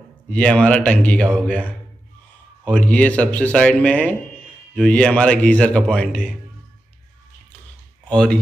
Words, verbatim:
ये हमारा टंकी का हो गया, और ये सबसे साइड में है जो ये हमारा गीज़र का पॉइंट है। और